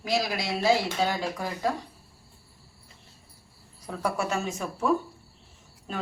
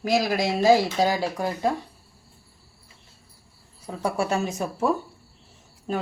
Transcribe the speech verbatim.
ಮೇಲ್ಗಡೆಯಿಂದ ಈ ಥರ ಡೆಕೋರೇಟು ಸ್ವಲ್ಪ ಕೊತ್ತಂಬರಿ ಸೊಪ್ಪು